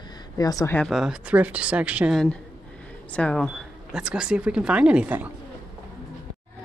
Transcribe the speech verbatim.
They also have a thrift section. So let's go see if we can find anything.